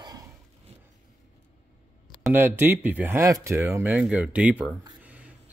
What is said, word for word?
On that deep if you have to. I mean, I can go deeper.